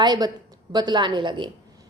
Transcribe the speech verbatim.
बत, बतलाने लगे।